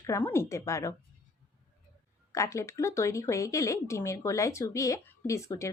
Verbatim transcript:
গ্রামও নিতে পারো। কাটলেটগুলো তৈরি হয়ে গেলে ডিমের গোলায় চুবিয়ে বিস্কুটের